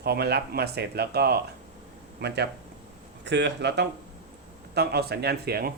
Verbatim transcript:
พอมันรับมาเสร็จแล้วก็มันจะคือเราต้องต้องเอาสัญญาณเสียง